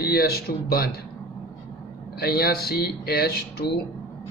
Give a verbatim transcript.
C H two બંધ. અહીંયા C H two